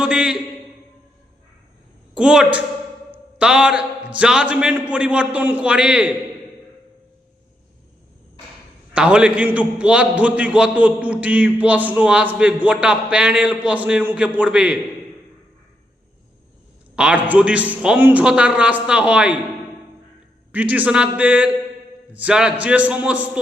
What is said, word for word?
যদি কোর্ট তার জাজমেন্ট পরিবর্তন করে তাহলে কিন্তু পদ্ধতিগত ত্রুটি প্রশ্ন আসবে, গোটা প্যানেল প্রশ্নের মুখে পড়বে। আর যদি সমঝোতার রাস্তা হয়, পিটিশনারদের যারা যে সমস্ত